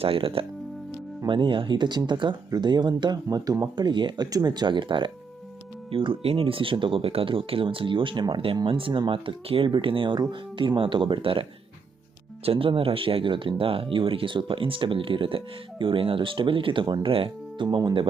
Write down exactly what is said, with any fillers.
ಆಗಿರುತ್ತೆ. ಮನೆಯ ಹಿತಚಿಂತಕ, ಹೃದಯವಂತ ಮತ್ತು ಮಕ್ಕಳಿಗೆ ಅಚ್ಚುಮೆಚ್ಚಾಗಿರ್ತಾರೆ. ಇವರು ಏನೇ ಡಿಸಿಷನ್ ತೊಗೋಬೇಕಾದ್ರೂ ಕೆಲವೊಂದ್ಸಲ ಯೋಚನೆ ಮಾಡದೆ ಮನಸ್ಸಿನ ಮಾತು ಕೇಳಿಬಿಟ್ಟೇ ಅವರು ತೀರ್ಮಾನ ತೊಗೊಬಿಡ್ತಾರೆ. ಚಂದ್ರನ ರಾಶಿ ಆಗಿರೋದ್ರಿಂದ ಇವರಿಗೆ ಸ್ವಲ್ಪ ಇನ್ಸ್ಟೆಬಿಲಿಟಿ ಇರುತ್ತೆ. ಇವರು ಏನಾದರೂ ಸ್ಟೆಬಿಲಿಟಿ ತೊಗೊಂಡ್ರೆ ತುಂಬ ಮುಂದೆ